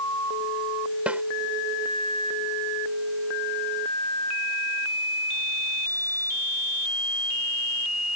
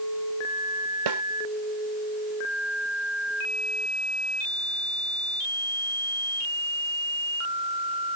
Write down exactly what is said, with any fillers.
(no speech)